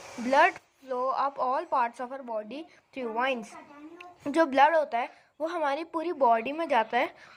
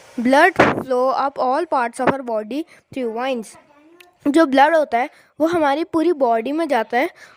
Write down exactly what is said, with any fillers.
blood flow up all parts of our body through veins. जो blood होता है वो हमारी पूरी बॉडी में जाता है